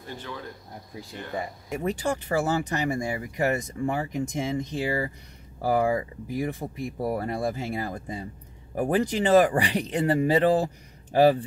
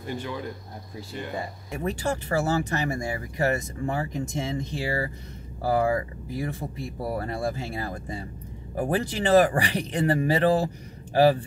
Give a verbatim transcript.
enjoyed it. I appreciate yeah. that. We talked for a long time in there because Mark and Tin here are beautiful people, and I love hanging out with them. But wouldn't you know it, right in the middle of